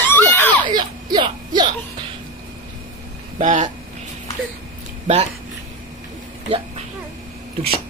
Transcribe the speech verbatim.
Yeah, yeah, yeah, yeah. Ba. Ba. Yeah.